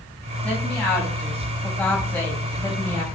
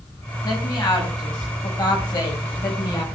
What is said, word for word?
Let me add this for God's sake, let me add.